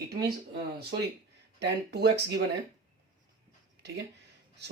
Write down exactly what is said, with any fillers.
It means sorry tan to x given है, ठीक है।